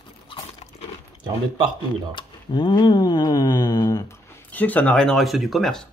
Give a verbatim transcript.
Il y en met de partout là. Mmh. Tu sais que ça n'a rien à voir avec ceux du commerce.